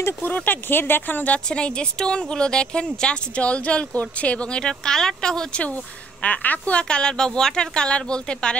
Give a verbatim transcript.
কিন্তু পুরোটা ঘের দেখানো যাচ্ছে না। এই যে স্টোনগুলো দেখেন জাস্ট জল জল করছে এবং এটার কালারটা হচ্ছে আকুয়া কালার বা ওয়াটার কালার বলতে পারেন।